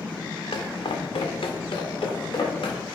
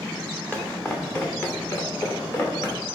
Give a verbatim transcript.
(no speech)